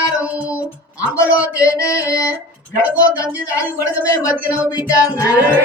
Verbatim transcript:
అంబలో తేనే గడకో గంజి దాగి గడకమే బతికినవు బిడ్డ